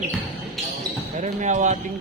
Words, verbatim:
Karamihan awating